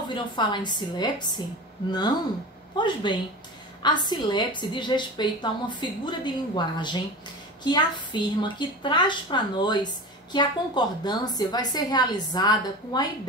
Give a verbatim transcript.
ouviram falar em silepse? Não? Pois bem, a silepse diz respeito a uma figura de linguagem que afirma, que traz para nós que a concordância vai ser realizada com a ideia